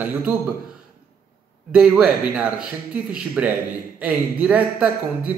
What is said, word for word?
YouTube dei webinar scientifici brevi e in diretta con